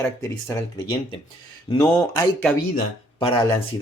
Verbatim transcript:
caracterizar al creyente. No hay cabida para la ansiedad